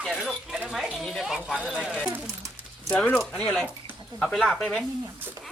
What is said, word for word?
แกะได้ลูกแกะได้ไหมนี่ได้ของขวัญอะไรแกะเสือไหมลูกอันนี้อะไรเอาไปลาบได้ไหม